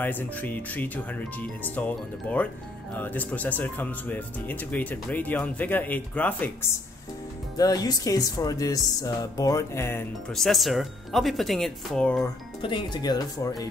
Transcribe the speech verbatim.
Ryzen three thirty-two hundred G installed on the board. Uh, this processor comes with the integrated Radeon Vega eight graphics. The use case for this uh, board and processor, I'll be putting it for putting it together for a